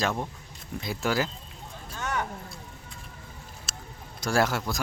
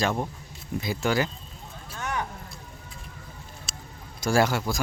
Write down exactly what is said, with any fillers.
যাব ভেতরে। তো দেখো প্রথম